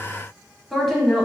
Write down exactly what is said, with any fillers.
Thornton Milk